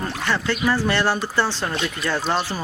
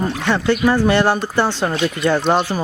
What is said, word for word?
Ha, pekmez mayalandıktan sonra dökeceğiz. Lazım